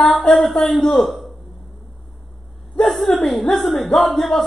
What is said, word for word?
Everything good. Listen to me. Listen to me. God give us